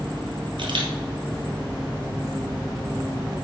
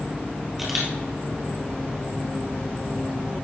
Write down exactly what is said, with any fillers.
(no speech)